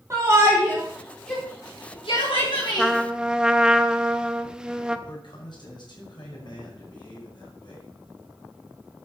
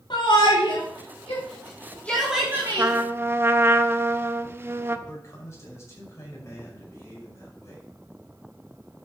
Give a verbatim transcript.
How are you? Get, get away from me! Lord Conniston is too kind a man to behave in that way.